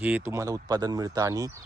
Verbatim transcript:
हे तुम्हाला उत्पादन मिळतं आणि